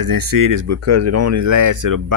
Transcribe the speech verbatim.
and see this because it only lasted about